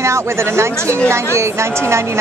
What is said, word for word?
Out with it in nineteen ninety-eight, nineteen ninety-nine.